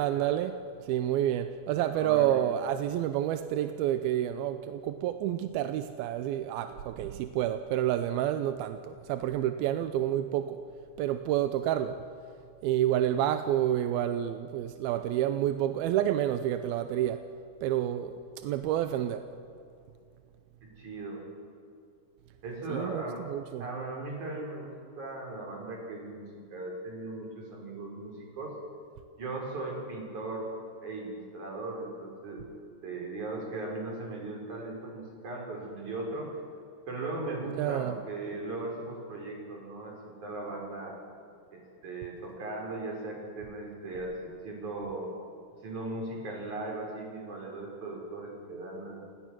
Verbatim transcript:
Ándale, sí, muy bien. O sea, pero así si me pongo estricto de que digan, no, que ocupo un guitarrista, así, ah, ok, sí puedo, pero las demás no tanto. O sea, por ejemplo, el piano lo toco muy poco, pero puedo tocarlo. E igual el bajo, igual pues la batería muy poco, es la que menos, fíjate, la batería, pero me puedo defender. Qué chido. Eso, sí, me gusta mucho. A, a mí también me gusta la banda que es música. He tenido muchos amigos músicos. Yo soy pintor e ilustrador, entonces, este, digamos que a mí no se me dio el talento musical, pero se me dio otro. Pero luego me gusta Ya, porque luego hacemos proyectos, ¿no? Así está la banda, este, tocando, ya sea que estén, este, haci- haciendo, haciendo música en live, así mis valedores productores que dan